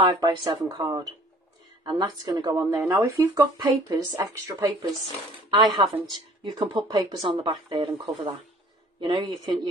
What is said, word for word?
five by seven card. And that's going to go on there. Now, if you've got papers, extra papers, I haven't, you can put papers on the back there and cover that. You know, you can... You